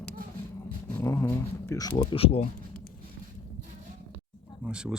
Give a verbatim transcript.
Ага, пішло, пішло. Ось